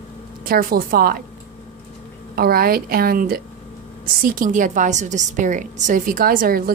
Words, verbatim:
careful thought, all right, and seeking the advice of the Spirit. So if you guys are looking